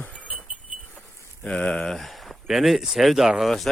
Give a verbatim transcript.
Ee, beni sevdi arkadaşlar.